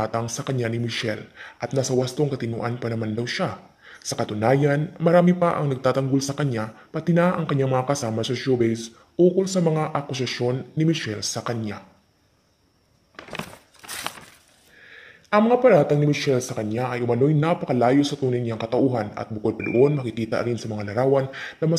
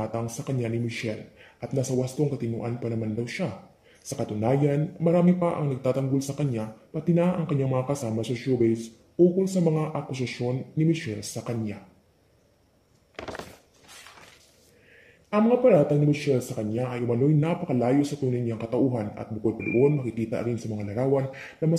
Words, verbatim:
batang sa kanya ni Michelle at nasa wastong katinuan pa naman daw siya. Sa katunayan, marami pa ang nagtatanggol sa kanya pati na ang kanyang mga kasama sa showbiz ukol sa mga akusasyon ni Michelle sa kanya. Ang mga paratang ni Michelle sa kanya ay umano'y napakalayo sa tunay niyang katauhan at bukod pa doon makikita rin sa mga larawan na mas